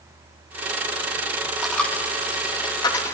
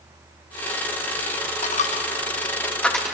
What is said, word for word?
(no speech)